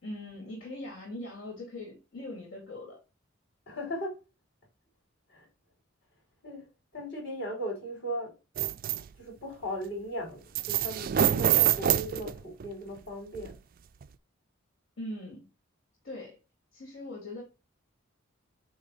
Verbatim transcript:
嗯，你可以养啊，你养了就可以遛你的狗了。嗯，但这边养狗听说就是不好领养，就他们不会在国内这么普遍，这么方便。嗯，对，其实我觉得